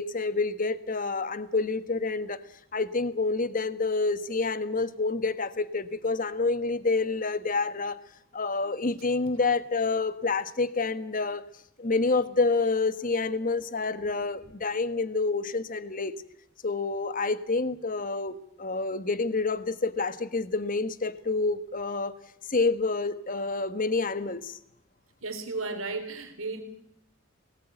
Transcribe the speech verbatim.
say will get uh, unpolluted, and uh, I think only then the sea animals won't get affected, because unknowingly they'll uh, they are uh, uh, eating that uh, plastic, and uh, many of the sea animals are uh, dying in the oceans and lakes. So I think uh, uh, getting rid of this uh, plastic is the main step to uh, save uh, uh, many animals. Yes, you are right. It,